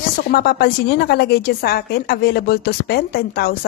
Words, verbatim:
So kung mapapansin nyo, nakalagay dyan sa akin, available to spend ten thousand.